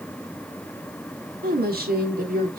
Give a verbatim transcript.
I'm ashamed of your